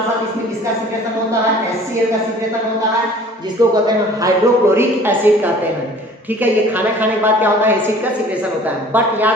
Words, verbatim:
इसमें किसका सिक्रेशन होता है, एच सी एल का सिक्रेशन होता है, जिसको कहते हैं हाइड्रोक्लोरिक एसिड कहते हैं। ठीक है, ये खाना खाने के बाद क्या होता है, एसिड का सिक्रेशन होता है। बट याद